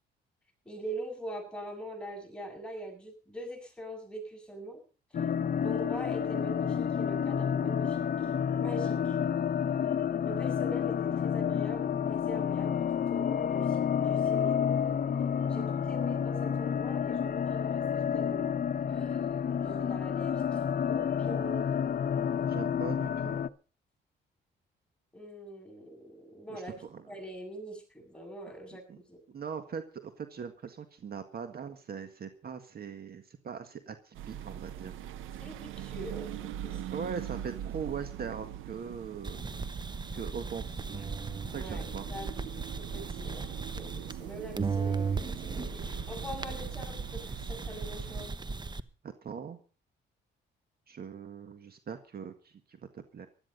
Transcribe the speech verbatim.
Il est long, faut apparemment, là, il y a, là, il y a du- deux expériences vécues seulement. L'endroit était magnifique et le cadre magnifique, magique. Le personnel était très agréable et serviable tout au long du, si- du séjour. J'ai tout aimé dans cet endroit et je reviendrai certainement. Il a l'air trop bien. J'aime pas du tout. Hum, Bon, Je la piscine, trouve. elle est minuscule, vraiment un jacuzzi. Non, en fait, en fait, j'ai l'impression qu'il n'a pas d'âme. C'est c'est pas assez, c'est pas assez atypique, on va dire. Ridicule. Ouais, ça fait trop western que, que authentique. C'est ça que Ouais, j'aime pas. ça, c'est petit, c'est même la piscine, elle est petite. Envoie-moi le tien, je peux que ça, ça le rejoint. Attends, je, j'espère que, qu'il qu'il va te plaire.